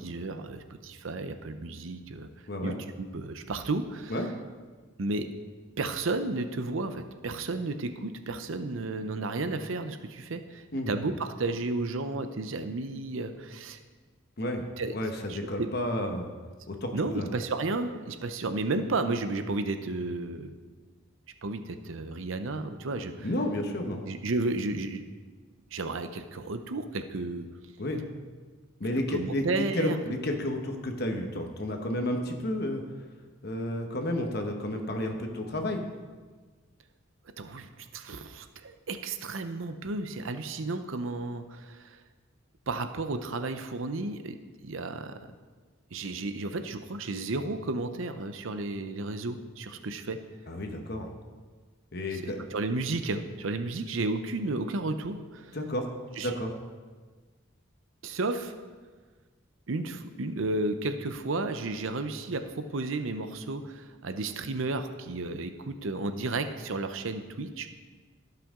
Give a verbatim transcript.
Deezer, heu, Spotify, Apple Music, heu, Ouais, ouais. YouTube, heu, je suis partout. Ouais. Mais personne ne te voit, en fait. Personne ne t'écoute, personne ne n'en a rien à faire de ce que tu fais. Mmh Tu as beau mh. partager aux gens, à tes amis, heu Ouais, tu es ouais, ça je décolle sais pas, heu, autant que non, il se là. passe rien, il se passe mais même pas. Moi, j'ai j'ai pas envie d'être, heu, j'ai pas envie d'être, heu, Rihanna, tu vois? Je Non, bien sûr, non. je veux je je j'aimerais quelques retours, quelques Oui, mais les quelques quel les les quels commentaires. les quelques retours que tu as eu, tu en tu en as quand même un petit peu, heu heu, quand même, on t'a quand même parlé un peu de ton travail? Attends, oui, extrêmement peu, c'est hallucinant comment par rapport au travail fourni, il y a j'ai j'ai en fait, je crois que j'ai zéro commentaire, heu, sur les les réseaux, sur ce que je fais. Ah oui, d'accord et tu C'est sur as les musiques, hein, sur les musiques, j'ai aucune aucun retour. D'accord, J d'accord. sauf une f une, heu, quelques fois, j'ai j'ai réussi à proposer mes morceaux à des streamers qui, heu, écoutent en direct sur leur chaîne Twitch.